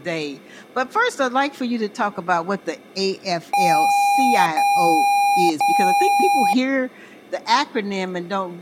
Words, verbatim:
Day. But first, I'd like for you to talk about what the A F L C I O is, because I think people hear the acronym and don't